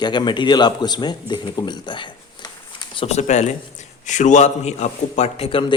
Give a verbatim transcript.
क्या क्या मटेरियल आपको इसमें देखने को मिलता है। सबसे पहले शुरुआत में ही आपको पाठ्यक्रम